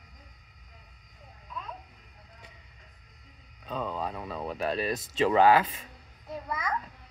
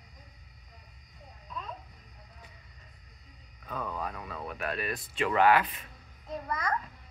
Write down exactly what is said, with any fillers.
Oh, I don't know what that is. Giraffe? Giraffe?